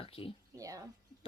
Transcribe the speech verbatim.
lucky. Yeah.